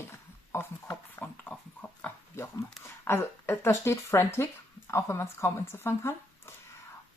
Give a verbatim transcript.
auf dem Kopf und auf dem Kopf, ah, wie auch immer. Also da steht Frantic, auch wenn man es kaum entziffern kann.